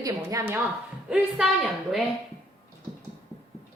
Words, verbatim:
이게 뭐냐면 을사년도에